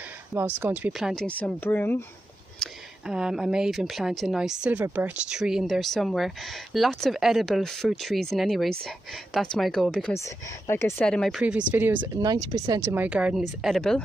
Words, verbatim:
I'm also going to be planting some broom. Um, I may even plant a nice silver birch tree in there somewhere. Lots of edible fruit trees, and anyways, that's my goal, because like I said in my previous videos, ninety percent of my garden is edible.